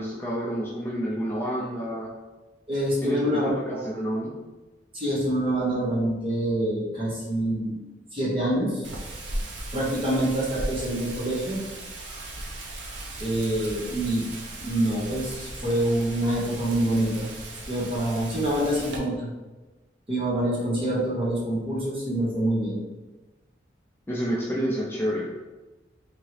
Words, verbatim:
¿has tocado, digamos, como en alguna banda? Eh, estuve ¿Tienes, en por ejemplo, una, tocaste en una banda? sí, estuve en una banda durante casi siete años, prácticamente hasta que salí del colegio. Eh, y no, pues fue una época muy bonita. Estuve para sí, una banda sinfónica. Tuvimos varios conciertos, varios concursos y me fue muy bien. Es una experiencia chévere.